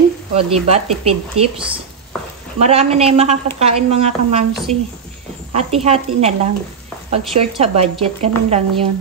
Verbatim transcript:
O, diba? Tipid tips. Marami na yung makakakain mga kamamsi. Hati-hati na lang. Pag short sa budget, ganun lang yun.